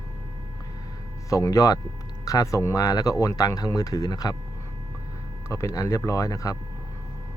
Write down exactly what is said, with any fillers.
ส่งยอดค่าส่งมาแล้วก็โอนตังค์ทางมือถือนะครับก็เป็นอันเรียบร้อยนะครับ